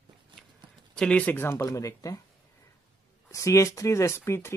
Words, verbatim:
चलिए इस एग्जांपल में देखते हैं। C H three is S P three